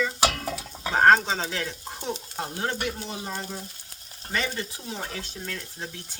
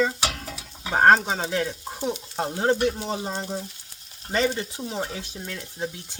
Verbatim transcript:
But I'm going to let it cook a little bit more longer. Maybe the two more extra minutes it'll be